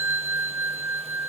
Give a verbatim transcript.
(no speech)